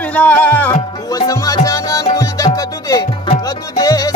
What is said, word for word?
wasu mata nan gul da kadude kadude